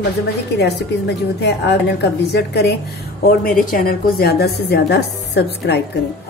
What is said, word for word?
मजे मजे की रेसिपीज मौजूद है। आप चैनल का विजिट करें और मेरे चैनल को ज्यादा से ज्यादा सब्सक्राइब करें।